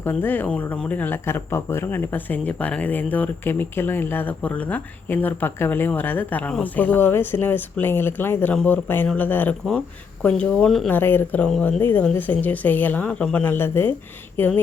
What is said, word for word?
வந்து உங்களோட முடி நல்லா கருப்பாக போயிடும். கண்டிப்பாக செஞ்சு பாருங்கள். இது எந்த ஒரு கெமிக்கலும் இல்லாத பொருள் தான், எந்த ஒரு பக்க விலையும் வராது, தரலாம். பொதுவாகவே சின்ன வயசு பிள்ளைங்களுக்கெல்லாம் இது ரொம்ப ஒரு பயனுள்ளதாக இருக்கும். கொஞ்சோண்டு நிறைய இருக்கிறவங்க வந்து இதை வந்து செஞ்சு செய்யலாம், ரொம்ப நல்லது. இது வந்து